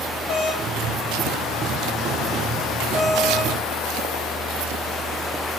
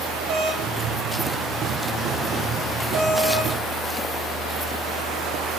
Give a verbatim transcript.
(no speech)